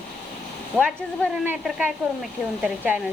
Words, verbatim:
वाचच बरं नाही तर काय करू मी ठेवून तरी चॅनल